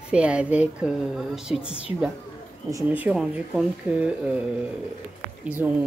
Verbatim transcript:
fait avec euh, ce tissu-là. Je me suis rendu compte que euh, ils ont